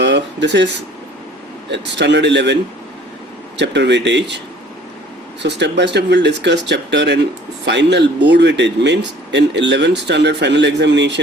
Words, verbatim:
Uh, this is standard eleven, chapter weightage. So step by step we'll discuss chapter and final board weightage, means in eleventh standard final examination